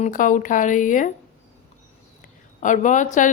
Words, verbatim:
उनका उठा रही है और बहुत सारे